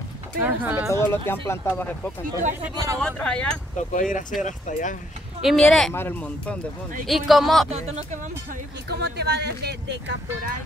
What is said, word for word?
Ajá. Todo lo que han plantado hace poco. Entonces, ¿y para otros allá? Tocó ir a hacer hasta allá. Y mire, el montón de monte. ¿Y cómo? ¿Y cómo te va desde de Caporal?